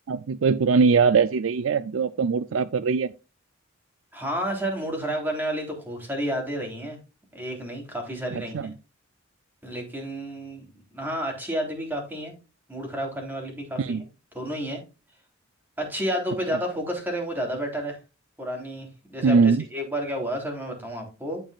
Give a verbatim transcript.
आपकी कोई पुरानी याद ऐसी रही है जो आपका मूड खराब कर रही है? हाँ सर, मूड खराब करने वाली तो खूब सारी यादें रही हैं। एक नहीं, काफी सारी रही अच्छा। हैं। लेकिन हाँ, अच्छी यादें भी काफी हैं, मूड खराब करने वाली भी काफी हम्म। हैं, दोनों ही हैं। अच्छी यादों पे अच्छा। ज्यादा फोकस करें वो ज्यादा बेटर है। पुरानी, जैसे अब जैसे हम्म। एक बार क्या हुआ सर, मैं बताऊं आपको।